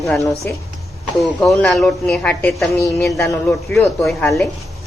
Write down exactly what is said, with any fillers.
છે તો ઘઉંના લોટની હાટે તમે મેંદાનો લોટ લ્યો તોય હાલે।